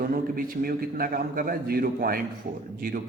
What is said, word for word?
दोनों के बीच म्यू कितना काम कर रहा है, जीरो पॉइंट फोर, जीरो